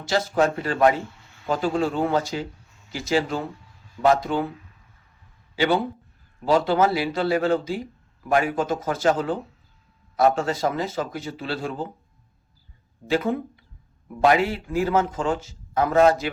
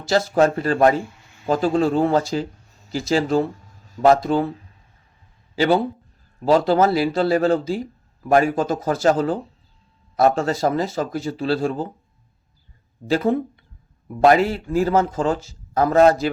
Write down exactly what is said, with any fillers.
পঞ্চাশ স্কোয়ার ফিটের বাড়ি, কতগুলো রুম আছে, কিচেন রুম, বাথরুম, এবং বর্তমান লিন্টল লেভেল অবধি বাড়ির কত খরচা হলো আপনাদের সামনে সব কিছু তুলে ধরব। দেখুন, বাড়ি নির্মাণ খরচ আমরা যে